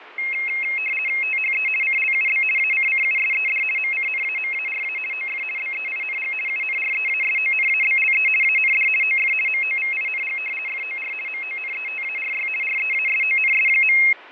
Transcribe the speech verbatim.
(no speech)